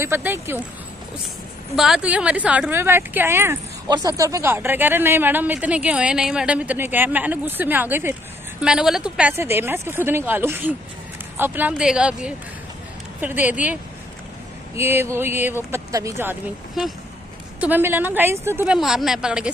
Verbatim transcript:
पता है क्यों? उस बात हुई हमारी साठ रुपए बैठ के आए हैं और सत्तर रुपए काट रहे, कह रहे नहीं मैडम इतने के हुए, नहीं मैडम इतने के हैं। मैंने गुस्से में आ गई, फिर मैंने बोला तू पैसे दे, मैं इसके खुद निकालूंगी, अपना आप देगा अब ये। फिर दे दिए, ये वो ये वो बदतमीज आदमी। तुम्हें मिला ना गाइस तो तुम्हें मारना है पकड़ के।